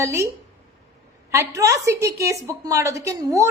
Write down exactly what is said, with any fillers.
ಅಲ್ಲಿ atrocity case book ಮಾಡೋದಕ್ಕೆ ಮೂರು